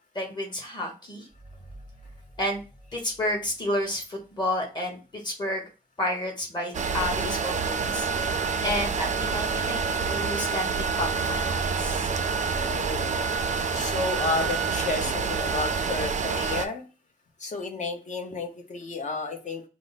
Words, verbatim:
Penguins hockey, and Pittsburgh Steelers football, and Pittsburgh Pirates by uh, baseball teams, and at the twenty twenty-two Stanley Cup Finals. So uh, let me share something about her career. So in nineteen ninety-three, uh, I think